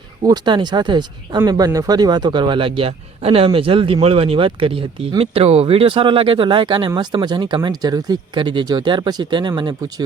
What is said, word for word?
ઉઠતાની સાથે જ અમે બંને ફરી વાતો કરવા લાગ્યા અને અમે જલ્દી મળવાની વાત કરી હતી. મિત્રો વિડીયો સારો લાગે તો લાઈક અને મસ્ત મજાની કમેન્ટ જરૂરથી કરી દેજો. ત્યાર પછી તેને મને પૂછ્યું